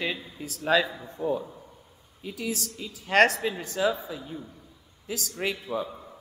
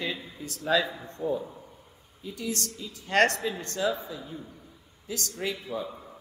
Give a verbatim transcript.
his life before. It is, it has been reserved for you, this great work,